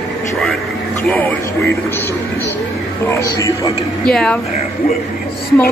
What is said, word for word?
trying to claw his way to the surface. I'll see if I can. Yeah. Halfway. Small.